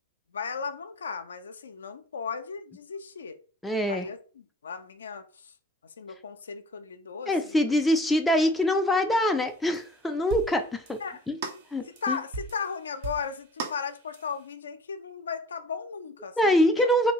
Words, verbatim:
vai alavancar, mas assim, não pode desistir. É. Aí, assim, a minha, assim, meu conselho que eu lhe dou... É, assim, se desistir daí que não vai dar, né? Nunca. É, se, tá, se tá ruim agora, se tu parar de postar o vídeo aí que não vai tá bom nunca. Assim. Aí que não vai